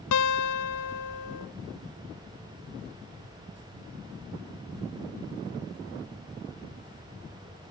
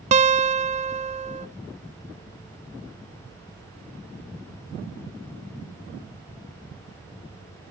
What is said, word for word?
(no speech)